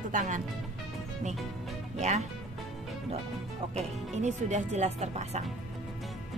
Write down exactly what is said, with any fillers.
tangan nih ya. Oke, ini sudah jelas terpasang.